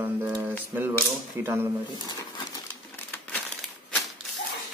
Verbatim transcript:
அந்த ஸ்மெல் வரும் ஹீட் ஆனது மாதிரி.